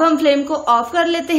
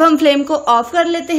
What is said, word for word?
हम फ्लेम को ऑफ कर लेते हैं।